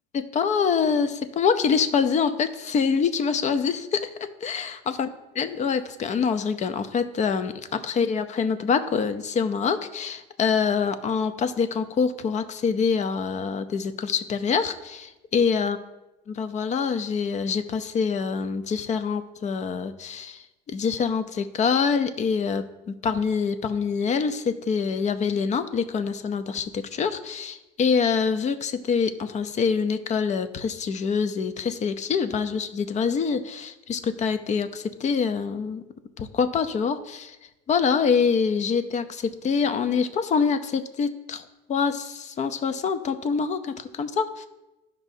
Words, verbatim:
C'est pas, heu, c'est pas moi qui l'ai choisi en fait, c'est lui qui m'a choisi. Enfin, peut-être, ouais, parce que non, je rigole. En fait, hem, après après notre bac, heu, ici au Maroc, heu, on passe des concours pour accéder à des écoles supérieures et heu, bah, voilà, j'ai, heu, j'ai passé, hem, différentes, heu, différentes écoles et heu, parmi parmi elles, c'était il y avait l'E N A, l'École nationale d'architecture et heu, vu que c'était enfin, c'est une école, heu, prestigieuse et très sélective, ben, je me suis dit: «Vas-y, puisque tu as été acceptée, heu, pourquoi pas?» tu vois? Voilà et j'ai été acceptée. On est je pense on est accepté trois cent soixante dans tout le Maroc, un truc comme ça.